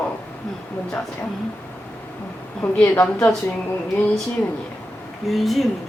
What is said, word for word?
음. 뭔지 아세요? 음. 음. 거기에 남자 주인공 윤시윤이에요. 윤시윤이요?